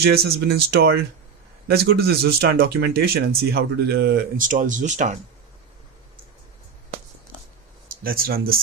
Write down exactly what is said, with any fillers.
J S has been installed. Let's go to the Zustand documentation and see how to uh, install Zustand. Let's run this.